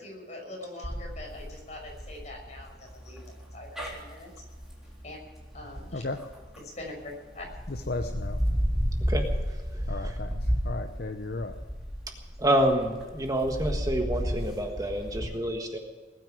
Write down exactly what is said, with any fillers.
Do a little longer, but I just thought I'd say that now that we have five or ten minutes. And um, okay. It's been a great time. Just let us know. Okay. All right, thanks. All right, Cade, you're up. Um, you know, I was going to say one thing about that and just really stay